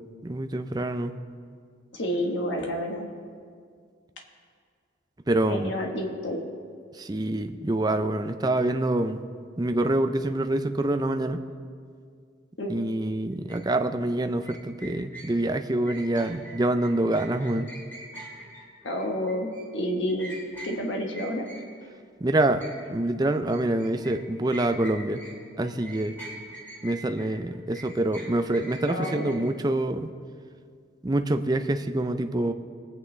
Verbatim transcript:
muy temprano. Sí, igual, la verdad. Pero Hay que tomar tiempo. sí, igual, weón. Estaba viendo mi correo porque siempre reviso el correo en la mañana. Ujú. Y a cada rato me llegan ofertas de, de viaje, weón, y ya, ya van dando ganas, weón. Oh, ¿y qué, qué te pareció ahora? Mira, literal, ah, mira, me dice vuela a Colombia. Así que me sale eso, pero me, ofre- me están ofreciendo Oh, mucho, muchos viajes así como tipo